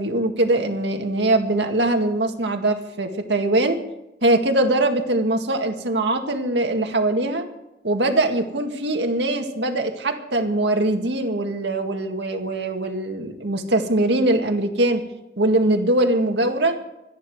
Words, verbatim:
بيقولوا كده ان ان هي بنقلها للمصنع ده في, في تايوان هي كده ضربت المصا... الصناعات اللي, اللي حواليها، وبدأ يكون في الناس بدأت حتى الموردين وال... وال... وال... والمستثمرين الامريكان واللي من الدول المجاورة